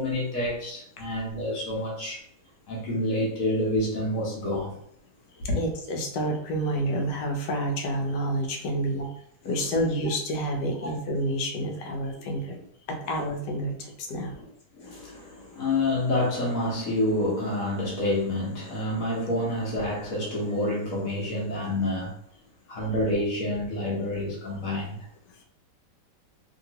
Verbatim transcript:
many texts and uh, so much accumulated wisdom was gone. It's a stark reminder of how fragile knowledge can be. We're so used to having information of our finger at our fingertips now. Uh, that's a massive uh, understatement. Uh, my phone has access to more information than uh, one hundred ancient libraries combined.